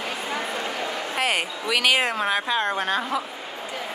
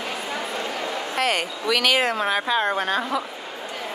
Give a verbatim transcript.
Hey, we needed them when our power went out.